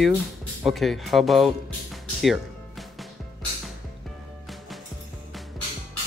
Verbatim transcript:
you. Okay, how about here?